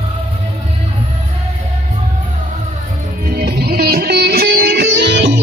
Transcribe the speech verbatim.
(no speech)